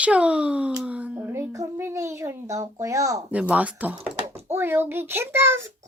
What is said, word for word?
원리 컴비네이션 나왔고요. 네, 마스터. 어, 여기 캔다스